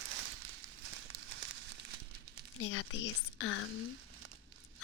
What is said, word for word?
They got these um